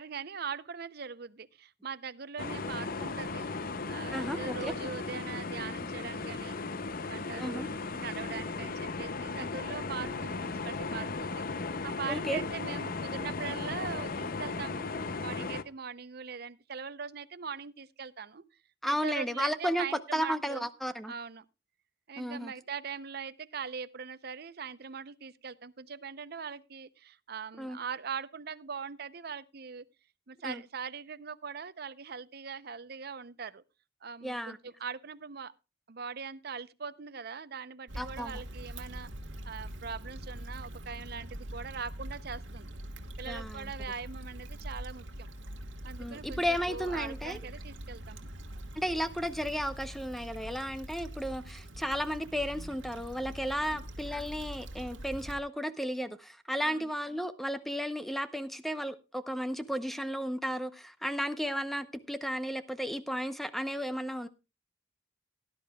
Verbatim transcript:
గాని ఆడుకోవడం అయితే జరుగుద్ది. మా దగ్గరలోనే పార్క్ ఉంటది. ఆహ్, ఆహా! ఓకే. రోజు ఉదయాన ధ్యానం చేయడానికి గాని, అంటారు హుహు. నడవడానికి అని చెప్పేసి దగ్గరలో పార్క్ మున్సిపాలిటీ పార్క్ ఉంది. ఆ ఓకే. పార్క్‌కయితే మేము కుదిరినప్పుడల్లా తీసుకెళ్తాము. మార్నింగ్ అయితే మార్నింగు లేదంటే సెలవుల రోజునైతే మార్నింగ్ తీసుకెళ్తాను. మిగతా అవునులెండి. వాళ్ళకి రోజులైతే కొంచెం సాయంత్రం కొత్తగా ఉంటది మాటలు వాతావరణం. అవును. ఇంకా హుహు. మిగతా టైంలో అయితే ఖాళీ ఎప్పుడైనా సరే సాయంత్రం మాటలు తీసుకెళ్తాం. కొంచెంసేపేంటంటే వాళ్ళకి ఆహ్, హ్మ్, హ్మ్. ఆడు ఆడుకుంటానికి బావుంటది. వాళ్ళకి హ్మ్. శారీ శారీరకంగా కూడా వాళ్ళకి హెల్తీగా హెల్తీగా ఉంటారు. ఆహ్, హ్మ్, యాహ్! కొంచెం ఆడుకున్నప్పుడు మా బాడీ అంతా అలసిపోతుంది గదా! దాన్ని బట్టి గూడా అవునవును. వాళ్ళకి ఏమైనా ఆహ్, ప్రాబ్లమ్స్ ఉన్నా ఉపకాయం లాంటిది కూడా రాకుండా చేస్తుంది. పిల్లలకి యాహ్! కూడా యాహ్! వ్యాయామం అనేది చాలా ముఖ్యం. హ్మ్. అందుకని కొంచెంసేపు ఇప్పుడేమైతుందంటే ఆడుకోవడానికైతే తీసుకెళ్తాం. అంటే ఇలా కూడా జరిగే అవకాశాలున్నాయి గదా! ఎలా అంటే ఇప్పుడు చాలామంది పేరెంట్స్ ఉంటారు. వాళ్ళకెలా పిల్లల్ని ఆహ్, పెంచాలో కూడా తెలియదు. అలాంటి అవును. వాళ్ళు వాళ్ళ పిల్లల్ని ఇలా పెంచితే వాళ్ళు ఒక మంచి పొజిషన్‌లో ఉంటారు అనడానికి ఏమన్నా టిప్‌లు కానీ, లేకపోతే ఈ పాయింట్స్ అనేవి ఏమన్నా ఉన్